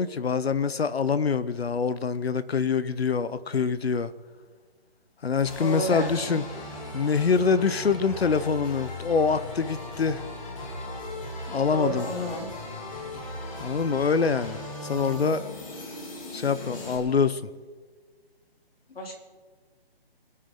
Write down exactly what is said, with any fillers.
ki bazen mesela alamıyor bir daha oradan ya da kayıyor gidiyor, akıyor gidiyor. Hani aşkım mesela düşün, nehirde düşürdüm telefonunu, o attı gitti, alamadım. Anladın mı? Öyle yani. Sen orada şey yapıyorsun, avlıyorsun. Başka